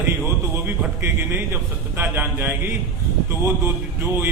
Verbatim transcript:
हो तो वो भी भटकेगी नहीं। जब सत्यता जान जाएगी तो वो दो जो